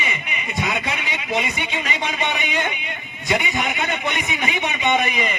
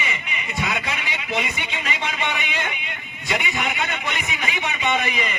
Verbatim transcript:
झारखंड में एक पॉलिसी क्यों नहीं बन पा रही है? यदि झारखंड में पॉलिसी नहीं बन पा रही है